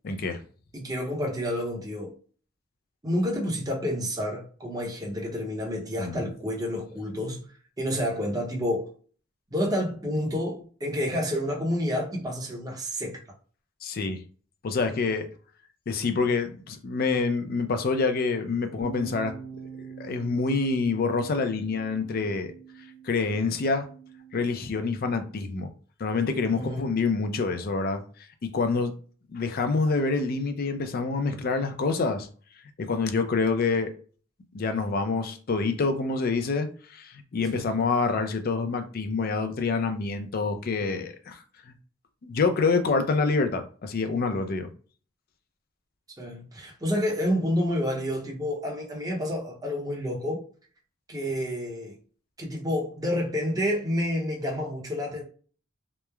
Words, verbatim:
¿En qué? y quiero compartir algo contigo. ¿Nunca te pusiste a pensar cómo hay gente que termina metida hasta Mm. el cuello en los cultos y no se da cuenta? Tipo, ¿dónde está el punto en que deja de ser una comunidad y pasa a ser una secta? Sí, o sea, es que, que sí, porque me, me pasó ya que me pongo a pensar, eh, es muy borrosa la línea entre creencia, religión y fanatismo. Normalmente queremos Ujú. confundir mucho eso, ¿verdad? Y cuando dejamos de ver el límite y empezamos a mezclar las cosas, es cuando yo creo que ya nos vamos todito, como se dice, y Sí. empezamos a agarrar ciertos dogmatismos y adoctrinamientos que yo creo que coartan la libertad, así es, uno al otro, digo. Sí. O sea que es un punto muy válido, tipo, a mí, a mí me pasa algo muy loco, que, que tipo, de repente me, me llama mucho la atención.